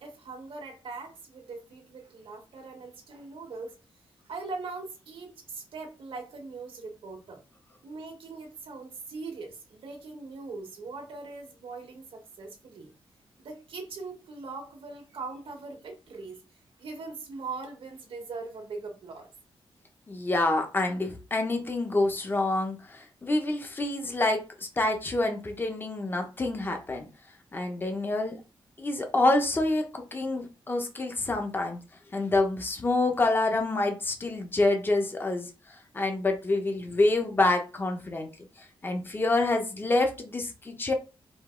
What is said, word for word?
If hunger attacks, we defeat with laughter and instant noodles. I'll announce each step like a news reporter, making it sound serious. Breaking news, water is boiling successfully. The kitchen clock will count our victories. Even small wins deserve a big applause. Yeah, and if anything goes wrong, we will freeze like statue and pretending nothing happened. And Daniel is also a cooking uh, skill sometimes, and the smoke alarm might still judges us, and but we will wave back confidently. And fear has left this kitchen